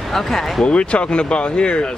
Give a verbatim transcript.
Okay. What we're talking about here